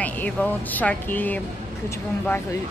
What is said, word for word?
Evil, Sharky, Kuchipum Black